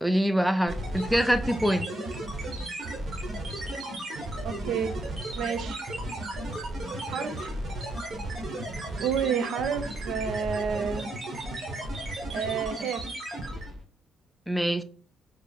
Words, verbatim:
قولي لي بقى حاجة. انت كده خدتي بوينت. اوكي ماشي. حرف قولي حرف آه... آه... كاف. ماشي.